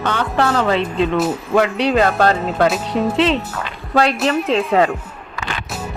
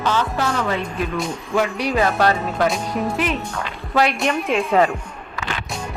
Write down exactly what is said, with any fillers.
ఆస్థాన వైద్యులు వడ్డీ వ్యాపారిని పరీక్షించి వైద్యం చేశారు.